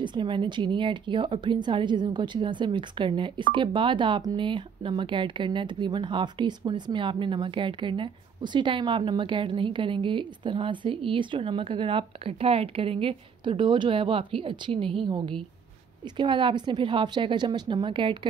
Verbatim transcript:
इसमें मैंने चीनी ऐड किया और फिर इन सारी चीज़ों को अच्छी तरह से मिक्स करना है। इसके बाद आपने नमक ऐड करना है, तकरीबन हाफ़ टी स्पून इसमें आपने नमक ऐड करना है। उसी टाइम आप नमक ऐड नहीं करेंगे। इस तरह से ईस्ट और नमक अगर आप इकट्ठा ऐड करेंगे तो डो जो है वो आपकी अच्छी नहीं होगी। इसके बाद आप इसमें फिर हाफ़ चाय का चम्मच नमक ऐड कर